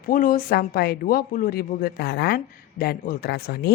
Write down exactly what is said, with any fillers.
sepuluh sampai dua puluh ribu getaran dan ultrasonik